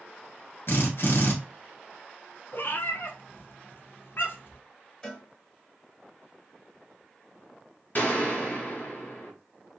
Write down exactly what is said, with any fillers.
(no speech)